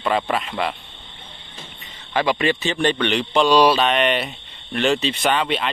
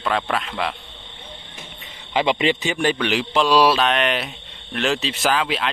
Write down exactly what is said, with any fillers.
ปลาปลาบ่ให้บ่เปรียบเทียบในหรือปลได้เลือดตีสาวิไอ